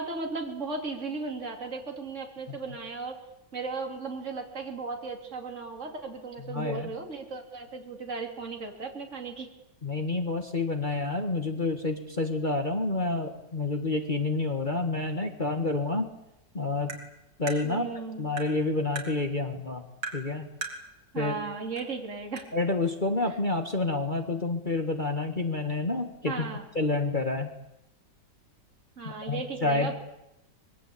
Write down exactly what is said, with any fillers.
तो मतलब बहुत इजीली बन जाता है। देखो तुमने अपने से बनाया और मेरे मतलब मुझे लगता है कि बहुत ही अच्छा बना होगा, तभी तुम ऐसे हाँ बोल यार। रहे हो, नहीं तो ऐसे झूठी तारीफ कौन ही करता है अपने खाने की। नहीं नहीं, बहुत सही बना है यार, मुझे तो सच सच बता रहा हूँ मैं, मुझे तो यकीन ही नहीं हो रहा। मैं ना एक काम करूँगा, आ, कल ना हम्म। तुम्हारे लिए भी बना के लेके आऊँगा, ठीक है? फिर हाँ ये ठीक रहेगा। बट उसको मैं अपने आप से बनाऊंगा, तो तुम फिर बताना कि मैंने ना कितना अच्छा हाँ। लर्न करा है। हाँ ये ठीक चाय रहेगा।